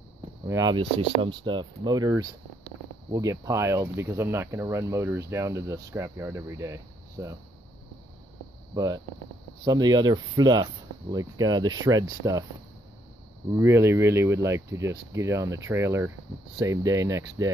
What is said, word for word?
I mean, obviously some stuff, motors will get piled because I'm not going to run motors down to the scrapyard every day. So, but some of the other fluff, like uh, the shred stuff, really, really would like to just get it on the trailer same day, next day.